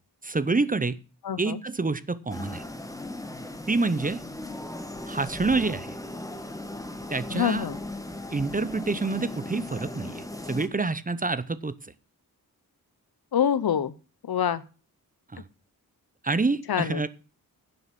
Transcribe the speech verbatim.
सगळीकडे हां, हां. एकच गोष्ट कॉमन आहे. ती म्हणजे हसणं जे आहे त्याच्या हां, हां. इंटरप्रिटेशनमध्ये कुठेही फरक नाहीये. सगळीकडे हसण्याचा अर्थ तोच आहे. ओहो! वाह! हां. आणि छानच.